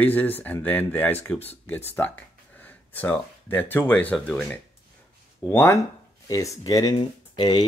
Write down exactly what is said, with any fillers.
freezes and then the ice cubes get stuck. So there are two ways of doing it. One is getting a